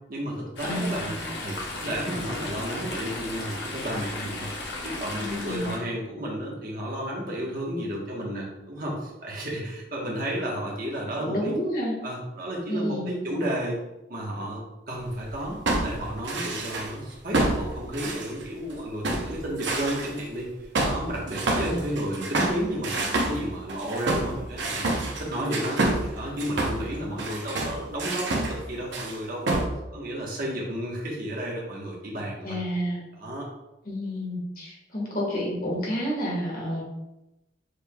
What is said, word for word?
Nhưng mà thực tế là thì để mà họ lo lắng về yêu thương cái ba mẹ mình thôi, chứ còn những người họ hàng của mình á, thì họ lo lắng về yêu thương gì được cho mình nè, đúng hông? Tại vì và mình thấy là họ chỉ là đó là Cũng một cái đúng ha. ờ, đó là chỉ là một Ừm. cái chủ đề mà họ cần phải có để họ nói để cho nó khuấy động bầu không khí, giống kiểu, mọi người có cái tin giật gân chẳng hạn đi. Đó, mà đặc biệt với những cái người kín tiếng như mình, có gì mà lộ ra, đúng hông? Cái thích nói gì nói. Đó, chứ mình hông nghĩ là mọi người đâu có đóng góp tích cực gì đâu, mọi người đâu có có nghĩa là xây dựng cái gì ở đây đâu, mọi người chỉ bàn thôi. À. Đó. Ừm, không, câu chuyện cũng khá là, ờ